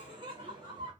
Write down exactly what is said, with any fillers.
(no speech)